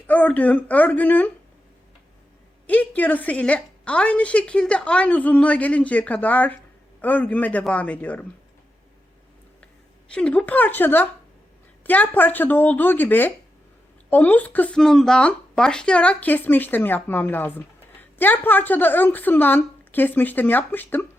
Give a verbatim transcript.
ördüğüm örgünün ilk yarısı ile aynı şekilde aynı uzunluğa gelinceye kadar örgüme devam ediyorum. Şimdi bu parçada diğer parçada olduğu gibi omuz kısmından başlayarak kesme işlemi yapmam lazım. Diğer parçada ön kısımdan kesme işlemi yapmıştım.